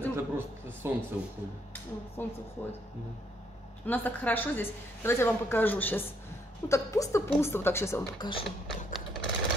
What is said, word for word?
Это просто солнце уходит. О, солнце уходит. Да. У нас так хорошо здесь. Давайте я вам покажу сейчас. Ну так пусто-пусто. Вот так сейчас я вам покажу.